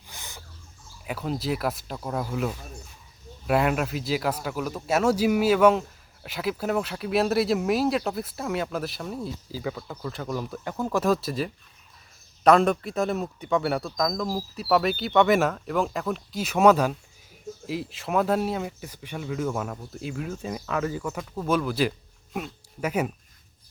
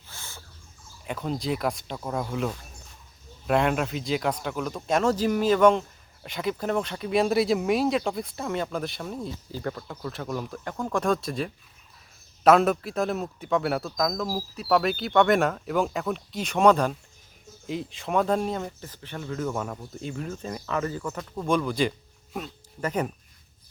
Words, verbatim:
এখন যে কাজটা করা হলো, রায়হান রাফি যে কাজটা করলো, তো কেন জিম্মি এবং শাকিব খান এবং সাকিবিয়ানদের এই যে মেইন যে টপিক্সটা আমি আপনাদের সামনে এই ব্যাপারটা খোলসা করলাম। তো এখন কথা হচ্ছে যে তাণ্ডব কি তাহলে মুক্তি পাবে না? তো তাণ্ডব মুক্তি পাবে কি পাবে না এবং এখন কি সমাধান, এই সমাধান নিয়ে আমি একটা স্পেশাল ভিডিও বানাবো। তো এই ভিডিওতে আমি আর যে কথাটুকু বলবো যে দেখেন,